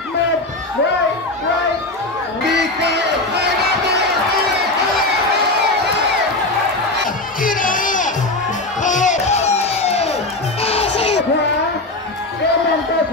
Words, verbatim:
Left, right, right. Defense. Get up. Oh.